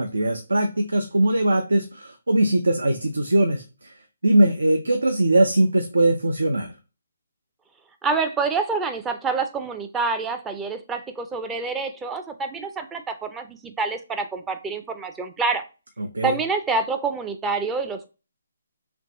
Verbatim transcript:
actividades prácticas como debates o visitas a instituciones. Dime, eh, ¿qué otras ideas simples pueden funcionar? A ver, podrías organizar charlas comunitarias, talleres prácticos sobre derechos o también usar plataformas digitales para compartir información clara. Ok. También el teatro comunitario y los